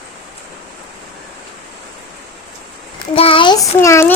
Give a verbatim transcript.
guys ഞാൻ